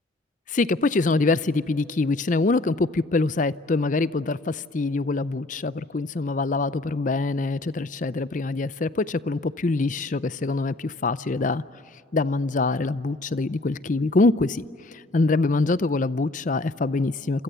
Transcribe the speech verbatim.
Sì, che poi ci sono diversi tipi di kiwi. Ce n'è uno che è un po' più pelosetto e magari può dar fastidio con la buccia, per cui insomma va lavato per bene, eccetera, eccetera, prima di essere poi c'è quello un po' più liscio che secondo me è più facile da da mangiare, la buccia de di quel kiwi. Comunque sì, andrebbe mangiato con la buccia e fa benissimo, ecco